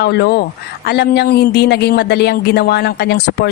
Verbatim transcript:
Paulo. Alam niyang hindi naging madali ang ginawa ng kanyang support